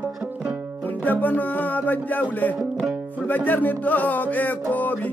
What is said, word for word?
mun jabano ba jawle ful ba jarni dog e ko bi